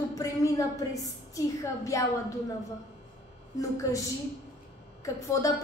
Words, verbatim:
Премина през тиха бяла Дунава. Но кажи, какво да